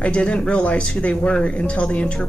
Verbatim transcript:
I didn't realize who they were until the interpreter